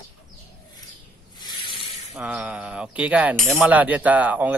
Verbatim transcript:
Ah, okey kan. Memanglah dia tak, orang